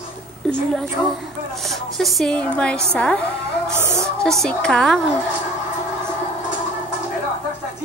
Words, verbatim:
Ceci vai estar. Ceci carro.